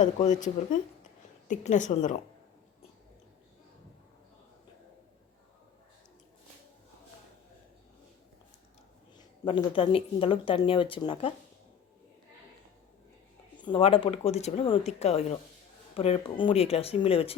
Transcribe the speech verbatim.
அது கொதிச்ச பிறகு திக்னஸ் வந்துடும். இந்த தண்ணி இந்தளவுக்கு தண்ணியாக வச்சோம்னாக்கா இந்த வடை போட்டு கொதிச்சோம்னா கொஞ்சம் திக்காக வைக்கணும். அப்புறம் மூடி வைக்கலாம், சிம்மில் வச்சு